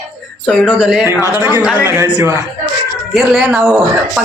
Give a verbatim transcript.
so ಇಡೋದಲ್ಲಿ ಇರ್ಲಿ ನಾವು